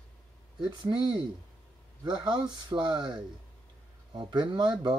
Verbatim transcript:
It's me, the housefly. Open my box.